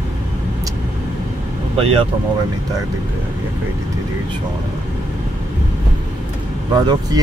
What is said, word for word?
Ho sbagliato a muovermi tardi per gli accrediti di Riccione. Vado a Chiesa.